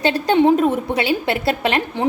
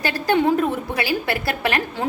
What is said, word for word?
அடுத்தடுத்த மூன்று உறுப்புகளின் பெருக்கற்பலன்